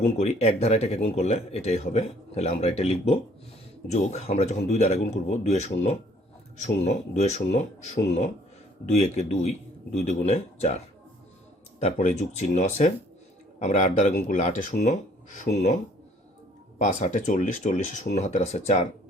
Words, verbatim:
গুণ করি, এক দ্বারা এটাকে গুণ করলে এটাই হবে, তাহলে আমরা এটা লিখব যোগ, আমরা যখন দুই দ্বারা গুণ করব, দুয়ে শূন্য শূন্য, দুয়ে শূন্য শূন্য, দুই একে দুই, দুই দুগুণে চার, তারপরে যোগ চিহ্ন আছে, আমরা আট দ্বারা গুণ করলে আটে শূন্য শূন্য, পাঁচ আটে চল্লিশ, চল্লিশে শূন্য হাতের আছে চার,